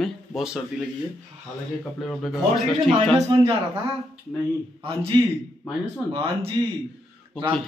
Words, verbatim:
बहुत सर्दी लगी है, हालांकि कपड़े वपड़े का ठीक था। माइनस वन जा रहा था। नहीं, हाँ जी माइनस वन, हाँ जी।